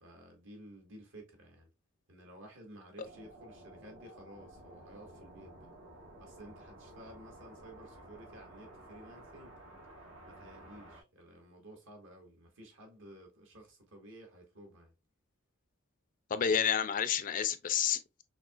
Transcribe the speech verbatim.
فدي ال- دي الفكرة يعني، ان لو واحد معرفش يدخل الشركات دي خلاص هو هيقف في البيت بقى. اصل انت هتشتغل مثلا سايبر سيكيورتي على النت فريلانسنج، متهيأليش يعني الموضوع صعب قوي، مفيش حد شخص طبيعي هيطلبها يعني. طب يعني انا معلش انا اسف بس